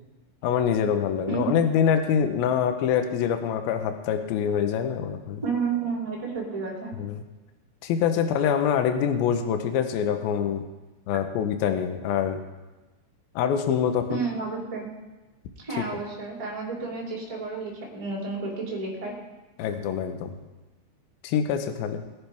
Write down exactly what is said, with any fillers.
আমার নিজেরও ভালো লাগে না অনেক দিন আর কি, না আঁকলে আর কি যেরকম আঁকার হাতটা একটু ইয়ে হয়ে যায় না ওরকম। হুম হুম, এটা সত্যি কথা। হুম। ঠিক আছে, তাহলে আমরা আরেকদিন বসবো, ঠিক আছে, এরকম আহ, কবিতা নিয়ে, আর আরো শুনবো তখন। হুম, অবশ্যই। হ্যাঁ, ঠিক আছে। অবশ্যই, তার মধ্যে তুমিও চেষ্টা করো লিখে, নতুন করে কিছু লেখার। একদম একদম। ঠিক আছে তাহলে।